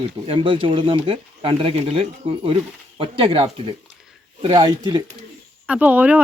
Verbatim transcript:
കിട്ടും. എൺപത് ചൂട് നമുക്ക് രണ്ടര ക്വിൻ്റൽ ഒരു ഒറ്റ ഗ്രാഫ്റ്റിൽ ഇത്ര ഹൈറ്റിൽ. അപ്പോൾ ഓരോ